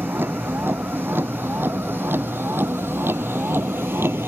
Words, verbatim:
(no speech)